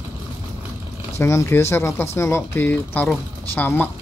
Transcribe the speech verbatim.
Jangan geser atasnya, lo ditaruh sama.